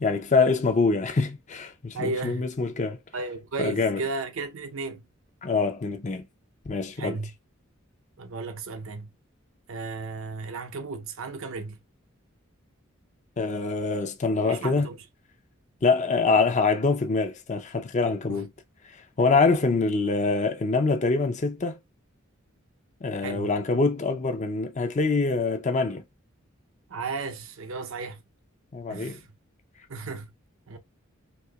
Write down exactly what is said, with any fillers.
يعني كفايه اسم ابوه يعني. مش مش ايوه. مهم اسمه الكامل. طيب كويس، فجامد. كده كده اتنين اتنين. اه، اتنين اتنين. ماشي، حلو. ودي. طب اقول لك سؤال تاني. آه العنكبوت عنده كام رجل؟ آه استنى بقى مش كده. معدهمش. لا، آه، هعدهم في دماغي، استنى هتخيل عنكبوت. هو انا عارف ان ال- النمله تقريبا ستة. آه حلو. والعنكبوت اكبر، من هتلاقي آه تمانية. عاش، اجابه صحيحه. عيب عليك.